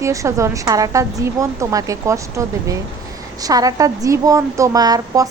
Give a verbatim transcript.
আত্মীয় স্বজন সারাটা জীবন তোমাকে কষ্ট দেবে, সারাটা জীবন তোমার